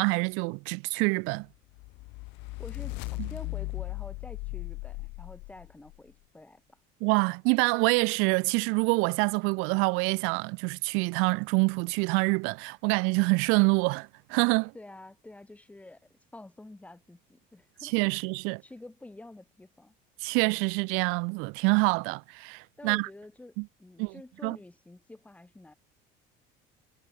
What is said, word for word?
还是就只去日本？我是先回国，然后再去日本，然后再可能回回来吧。哇，一般我也是。其实如果我下次回国的话，我也想就是去一趟，中途去一趟日本，我感觉就很顺路。对啊，对啊，就是放松一下自己，确实是，去一个不一样的地方。确实是这样子，挺好的。那但我觉得就嗯，就嗯，是做说旅行计划还是蛮